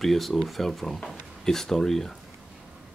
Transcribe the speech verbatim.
P S O fell from its story.